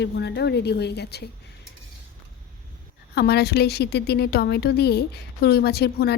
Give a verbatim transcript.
ভুনাটাও ready হয়ে গেছে। আমার আসলে এই শীতের দিনে টমেটো দিয়ে রুই মাছের ভুনা